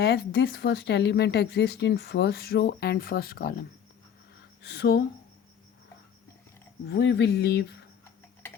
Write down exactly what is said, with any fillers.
as this first element exists in first row and first column. So we will leave